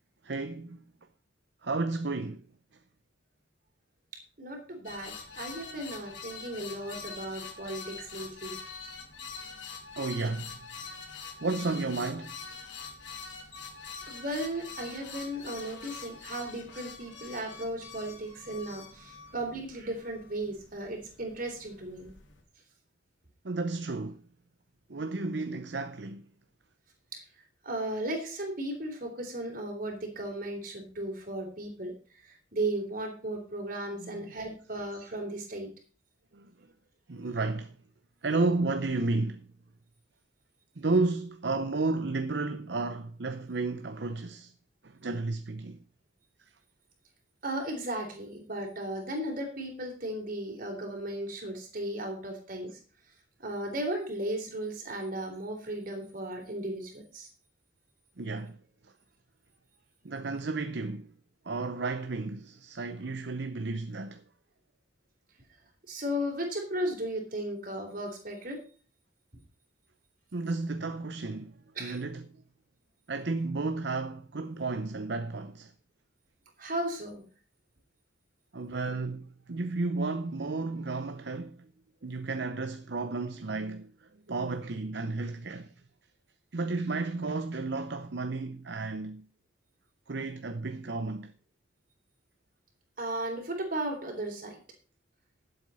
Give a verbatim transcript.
Hey, how it's going? Not too bad. I have been uh, thinking a lot about politics lately. Oh yeah. What's on your mind? Well, I have been uh, noticing how different people approach politics in uh, completely different ways. Uh, it's interesting to me. Well, that's true. What do you mean exactly? Uh, like some people focus on uh, what the government should do for people. They want more programs and help uh, from the state. Right. I know what do you mean. Those are more liberal or left-wing approaches, generally speaking. Uh, exactly, but uh, then other people think the uh, government should stay out of things. Uh, they want less rules and uh, more freedom for individuals. Yeah. The conservative or right-wing side usually believes that. So, which approach do you think uh, works better? That's the tough question, isn't it? I think both have good points and bad points. How so? Well, if you want more government help, you can address problems like poverty and healthcare. But it might cost a lot of money and create a big government. And what about other side?